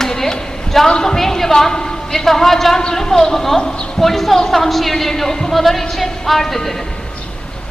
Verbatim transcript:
Cansu Pehlivan ve Taha Can Kırıkoğlu'nu Polis Olsam şiirlerini okumaları için arz ederim.